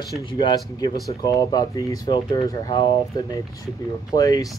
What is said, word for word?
Questions, you guys can give us a call about these filters or how often they should be replaced.